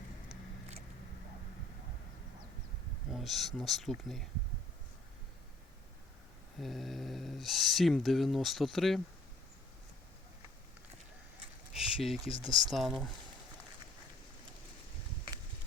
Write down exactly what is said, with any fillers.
Ось наступний. сім дев'яносто три. Ще якісь достану.